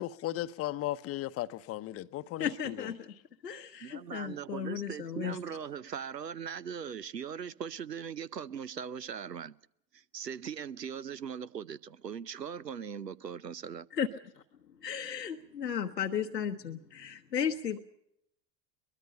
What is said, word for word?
تو خودت فا مافیا یا فتو فامیلت بکنش بیرون. نه بنده خدا سپی هم راه فرار نداشت، یارش پا شده میگه کاک مجتبی شهروند، ستی امتیازش مال خودتون. خب این چیکار کنه این با کارت مثلا؟ نه فدای سرتون، مرسی.